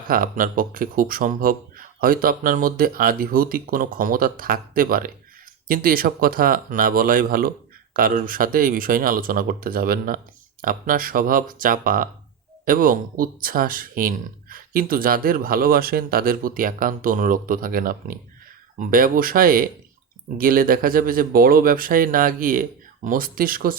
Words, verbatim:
রাখা আপনার পক্ষে খুব সম্ভব। হয়তো আপনার মধ্যে আদিভৌতিক কোনো ক্ষমতা থাকতে পারে, কিন্তু এসব কথা না বলাই ভালো। কারোর সাথে এই বিষয় নিয়ে আলোচনা করতে যাবেন না। আপনার স্বভাব চাপা এবং উচ্ছ্বাসহীন, কিন্তু যাদের ভালোবাসেন তাদের প্রতি একান্ত অনুরক্ত থাকেন আপনি। ব্যবসায়ে গেলে দেখা যাবে যে বড় ব্যবসায় না গিয়ে মস্তিষ্ক